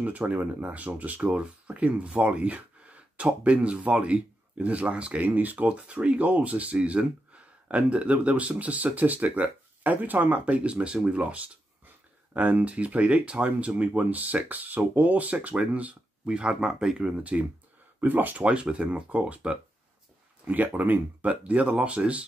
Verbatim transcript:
under twenty-one international just scored a freaking volley, top bins volley in his last game. He scored three goals this season, and there, there was some statistic that every time Matt Baker's missing, we've lost. And he's played eight times and we've won six. So all six wins, we've had Matt Baker in the team. We've lost twice with him, of course, but you get what I mean. But the other losses,